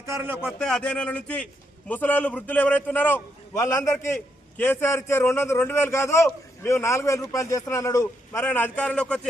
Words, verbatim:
అధికారంలోకి వస్తే అదే నెల నుంచి ముసలాళ్ళు వృద్ధులు ఎవరైతే ఉన్నారో వాళ్ళందరికీ కేసీఆర్ ఇచ్చే రెండు వందల రెండు వేలు కాదు మేము నాలుగు వేల రూపాయలు చేస్తున్నా అన్నాడు. మరి ఆయన అధికారంలోకి వచ్చి